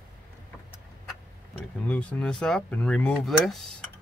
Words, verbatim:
We can loosen this up and remove this.